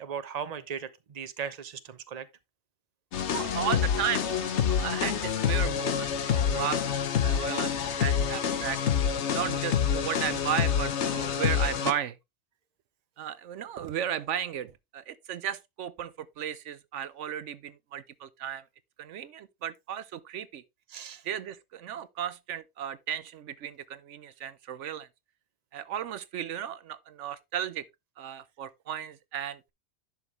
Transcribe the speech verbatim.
about how much data these cashless systems collect? All the time. I had this fear moment, fast, relevant, and abstract, not just what I buy, but where I buy. Uh, you know where I buying it. Uh, it's a just coupon for places I'll already been multiple time. It's convenient, but also creepy. There's this you know constant uh, tension between the convenience and surveillance. I almost feel you know no- nostalgic uh, for coins and